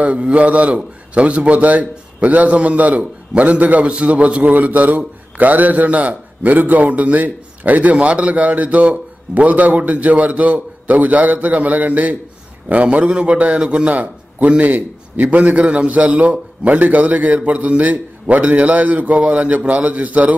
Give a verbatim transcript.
వివాదాలు సమసిపోతాయి. ప్రజా సంబంధాలు మరింతగా విస్తృతపరచుకోగలుగుతారు. కార్యాచరణ మెరుగ్గా ఉంటుంది. అయితే మాటల గాడితో బోల్తా కొట్టించే వారితో తగు జాగ్రత్తగా మెలగండి. మరుగున పడ్డాయనుకున్న కొన్ని ఇబ్బందికరమైన అంశాల్లో మళ్లీ కదలిక ఏర్పడుతుంది. వాటిని ఎలా ఎదుర్కోవాలని చెప్పి ఆలోచిస్తారు.